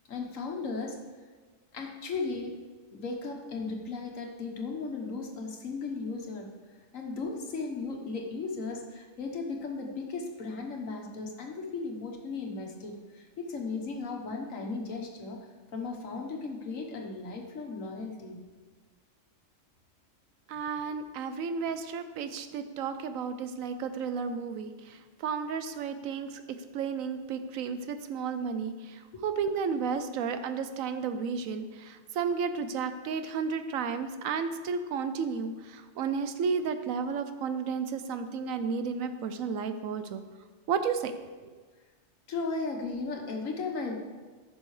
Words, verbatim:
And founders actually wake up and reply that they don't want to lose a single user. And those same u- la- users later become the biggest brand ambassadors and they feel emotionally invested. It's amazing how one tiny gesture from a founder can create a lifelong loyalty. And every investor pitch they talk about is like a thriller movie. Founders waiting, explaining big dreams with small money, hoping the investor understand the vision. Some get rejected hundred times and still continue. Honestly, that level of confidence is something I need in my personal life also. What do you say? True, I agree. You know, every time I